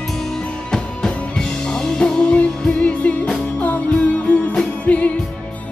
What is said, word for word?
I'm going crazy, I'm losing sleep.